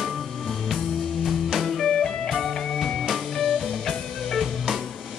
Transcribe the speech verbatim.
(no speech)